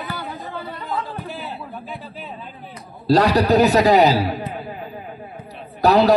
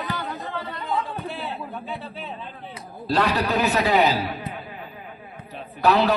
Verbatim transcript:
last तीस second count